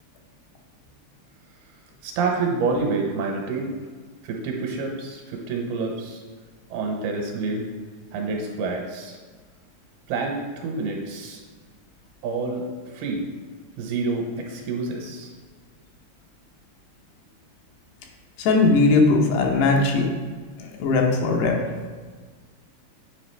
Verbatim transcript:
Start with body weight, my routine fifty push ups, fifteen pull ups on terrace grill, one hundred squats. Plan two minutes, all free, zero excuses. Send video proof. I'll match you rep for rep.